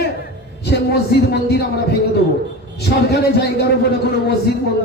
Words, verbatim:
সে মসজিদ মন্দির আমরা ভেঙে দেবো। সরকারের জায়গার উপরে কোনো মসজিদ মন্দির